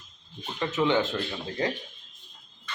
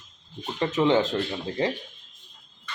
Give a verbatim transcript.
কুকুরটা চলে আসে ওইখান থেকে।